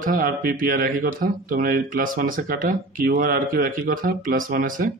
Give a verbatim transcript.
কথা আর P P R একই কথা, তোমরা এই প্লাস মাইনাসে কাটা, কিউ আর আর কিউ একই কথা, প্লাস মাইনাসে